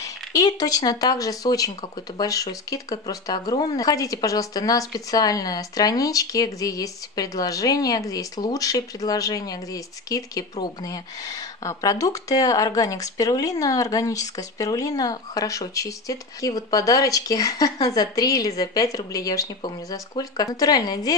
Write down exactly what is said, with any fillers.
И точно так же с очень какой-то большой скидкой, просто огромной. Ходите, пожалуйста, на специальные странички, где есть предложения, где есть лучшие предложения, где есть скидки, пробные продукты. Органик спирулина, органическая спирулина хорошо чистит. И вот подарочки за три или за пять рублей, я уж не помню за сколько. Натуральное дерево.